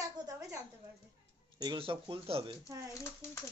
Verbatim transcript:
দেখো তবে জানতে পারবে। এগুলো সব খুলতে হবে। হ্যাঁ এগুলো খুলতে